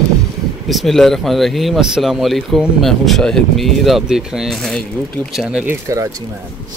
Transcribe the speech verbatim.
बिस्मिल्लाहिर्रहमानिर्रहीम, अस्सलाम वालेकुम। मैं हूँ शाहिद मीर, आप देख रहे हैं यूट्यूब चैनल कराची मैन।